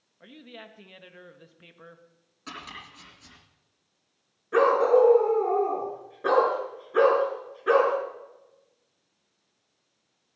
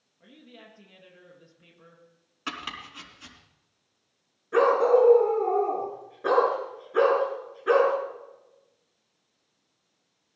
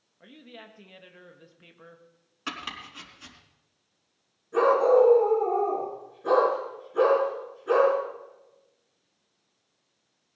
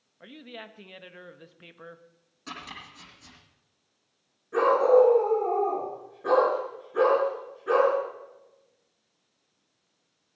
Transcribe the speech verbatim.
Are you the acting editor of this paper?